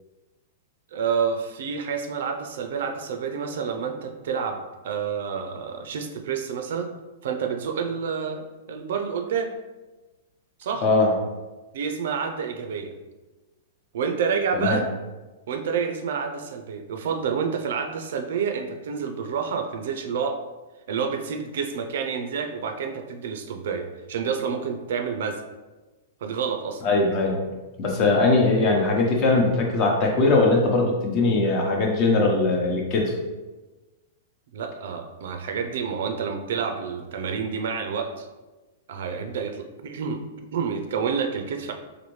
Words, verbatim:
آآ في حاجة اسمها العادة السلبية، العادة السلبية دي مثلًا لمّا أنت بتلعب آآ chest press مثلًا، فأنت بتزُق ال البار لقدّام، صح؟ اه. دي اسمها عادة إيجابية، وأنت راجع تمام. بقى وأنت راجع دي اسمها العادة السلبية، يُفضّل وأنت في العادة السلبية أنت بتنزل بالراحة، ما بتنزلش اللي هو اللي هو بتسيب جسمك يعني ينزعج وبعد كده أنت بتدّي الاستوباية، عشان دي أصلًا ممكن تعمل مزق، فدي غلط أصلًا. ايوه ايوه. بس اني يعني الحاجات دي فعلا بتركز على التكويره، ولا انت برضو بتديني حاجات جنرال للكتف؟ لأ، ما الحاجات دي ما هو أنت لمّا بتلعب التمارين دي مع الوقت هيبدأ يطل يتكوّن لك الكتف